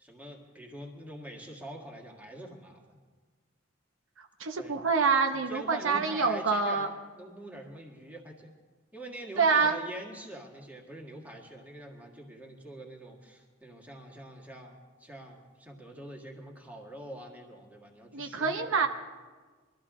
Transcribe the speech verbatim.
什么，比如说那种美式烧烤来讲，还是很麻烦。其实不会啊，你如果家里有个弄弄点什么鱼，还加，因为那些牛排要腌制啊，那些不是牛排去了，那个叫什么？就比如说你做个那种那种像像像像像德州的一些什么烤肉啊那种，对吧？你要去。你可以买，